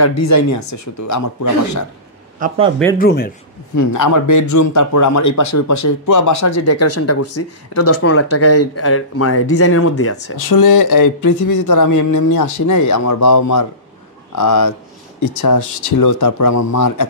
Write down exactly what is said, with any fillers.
ডিজাইনই আছে শুধু আমার পুরো বাসার। আপনার বেডরুমের? হুম, আমার বেডরুম, তারপর আমার এই পাশে ওই পাশে পুরো বাসার যে ডেকোরেশনটা করছি এটা দশ পনেরো লাখ টাকায় মানে ডিজাইনের মধ্যেই আছে। আসলে এই পৃথিবীতে তো আমি এমনি এমনি আসি নাই, আমার বাবা মার ইচ্ছা ছিল, তারপর আমার মার